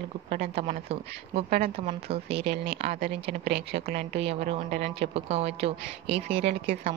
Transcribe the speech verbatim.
గుప్పెడంత మనసు గుప్పెడంత మనసు సీరియల్ని ఆదరించిన ప్రేక్షకులంటూ ఎవరు ఉండరని చెప్పుకోవచ్చు. ఈ సీరియల్కి